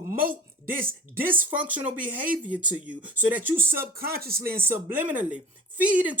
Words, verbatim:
promote this dysfunctional behavior to you so that you subconsciously and subliminally feed into